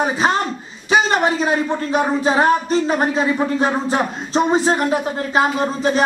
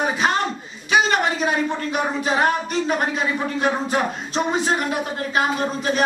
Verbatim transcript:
काम केही नभनिकन रिपोर्टिङ गर्नुहुन्छ, रात दिन नभनिकन रिपोर्टिङ गर्नुहुन्छ, चौबिसै घण्टा तपाईले काम गर्नुहुन्छ।